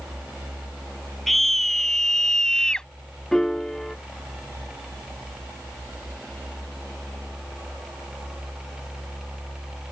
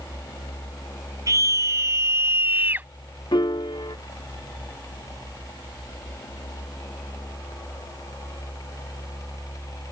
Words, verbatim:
(no speech)